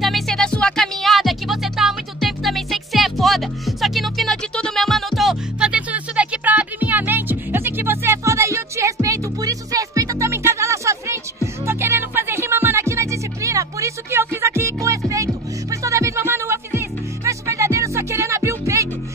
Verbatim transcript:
Também sei da sua caminhada, que você tá há muito tempo, também sei que você é foda. Só que no final de tudo, meu mano, eu tô fazendo isso daqui pra abrir minha mente. Eu sei que você é foda e eu te respeito, por isso você respeita também cada na sua frente. Tô querendo fazer rima, mano, aqui na disciplina, por isso que eu fiz aqui com respeito. Pois toda vez, meu mano, eu fiz isso, verso verdadeiro, só querendo abrir o peito.